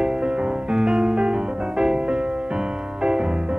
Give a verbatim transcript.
(no speech)